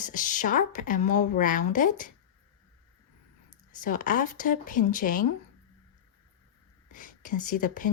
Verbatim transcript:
sharp and more rounded. So after pinching, you can see the pinch